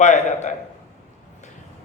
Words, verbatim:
पाया जाता है।